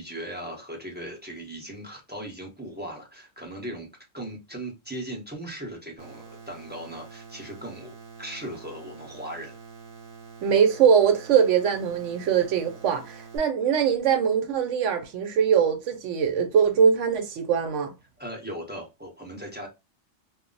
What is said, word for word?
觉呀、啊、和这个这个已经早已经固化了，可能这种更更接近中式的这种蛋糕呢，其实更适合我们华人。没错，我特别赞同您说的这个话。那那您在蒙特利尔平时有自己做中餐的习惯吗？呃，有的，我我们在家